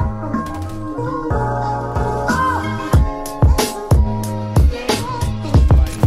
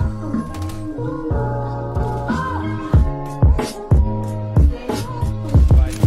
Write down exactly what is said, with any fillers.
(no speech)